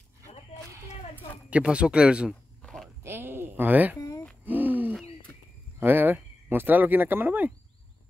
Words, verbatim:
¿Qué pasó, Cleverson? A ver. A ver, a ver. Mostrarlo aquí en la cámara, güey.